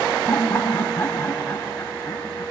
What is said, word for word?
(no speech)